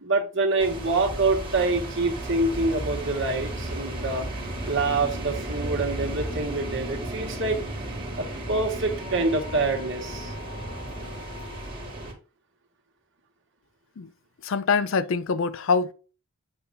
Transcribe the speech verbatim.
But when I walk out, I keep thinking about the rides, and the laughs, the food, and everything we did. It feels like a perfect kind of tiredness. Sometimes I think about how